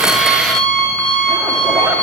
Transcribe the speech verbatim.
(no speech)